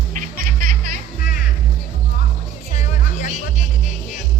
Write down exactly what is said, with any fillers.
ใช่ว่าเทียนว่า